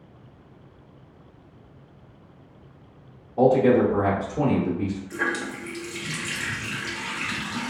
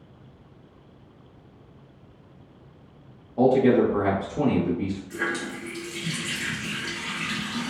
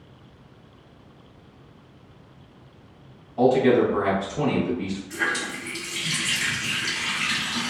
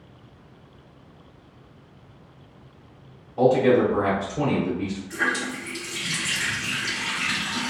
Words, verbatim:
Altogether, perhaps twenty of the beasts